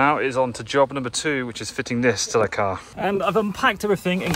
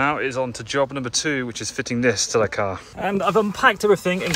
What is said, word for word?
Now it is on to job number two, which is fitting this to the car. And I've unpacked everything,